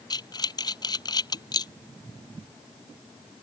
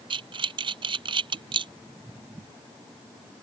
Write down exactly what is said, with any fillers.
(no speech)